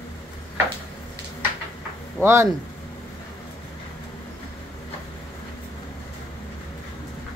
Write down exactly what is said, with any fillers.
One.